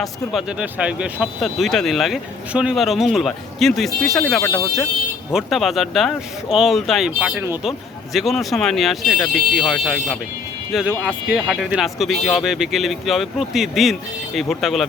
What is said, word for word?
আজকের বাজারের স্বাভাবিক সপ্তাহ দুইটা দিন লাগে, শনিবার ও মঙ্গলবার। কিন্তু স্পেশালি ব্যাপারটা হচ্ছে ভুট্টা বাজারটা অল টাইম পাটের মতন যে কোনো সময় নিয়ে আসলে এটা বিক্রি হয় স্বাভাবিকভাবে। যেমন আজকে হাটের দিন আজকেও বিক্রি হবে, বিকেলে বিক্রি হবে, প্রতিদিন এই ভুট্টাগুলো